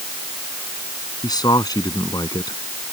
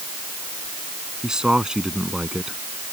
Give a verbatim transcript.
He saw she didn't like it.